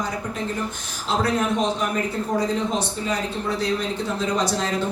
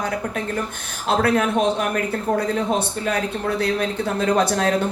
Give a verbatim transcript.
ഭാരപ്പെട്ടെങ്കിലും അവിടെ ഞാൻ മെഡിക്കൽ കോളേജിൽ ഹോസ്പിറ്റലിലായിരിക്കുമ്പോൾ ദൈവം എനിക്ക് തന്നൊരു വചനമായിരുന്നു.